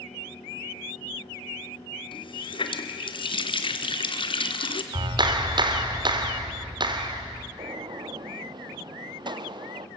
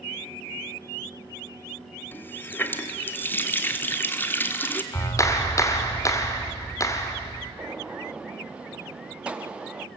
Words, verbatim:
(no speech)